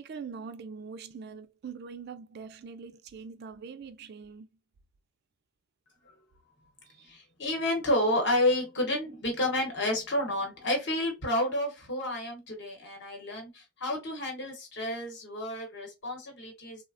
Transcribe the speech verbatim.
Not emotional. Growing up definitely changed the way we dream. Even though I couldn't become an astronaut, I feel proud of who I am today and I learned how to handle stress, work, responsibilities